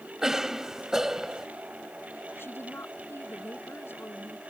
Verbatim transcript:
She did not feel the vapors or make